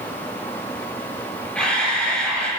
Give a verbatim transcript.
(no speech)